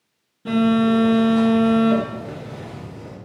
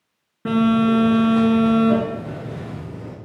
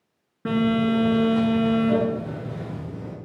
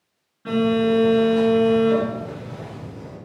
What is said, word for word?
(no speech)